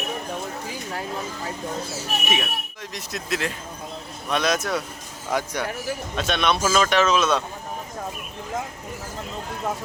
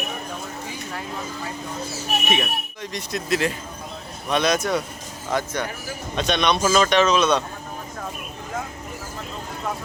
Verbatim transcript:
ঠিক আছে, ওই বৃষ্টির দিনে ভালো আছো? আচ্ছা আচ্ছা, নাম ফোন নাম্বারটা বলে দাও।